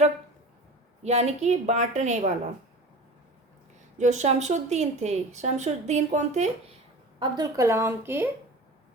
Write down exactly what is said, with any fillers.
यानी कि बांटने वाला। जो शमसुद्दीन थे, शमसुद्दीन कौन थे? अब्दुल कलाम के